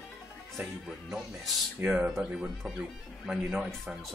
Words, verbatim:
They would not miss. Yeah, I bet they wouldn't. Probably Man United fans.